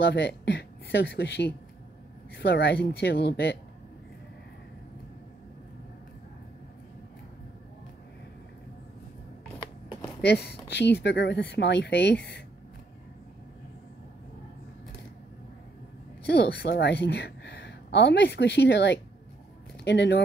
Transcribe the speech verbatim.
Love it. So squishy. Slow rising too a little bit. This cheeseburger with a smiley face. It's a little slow rising. All of my squishies are like in a normal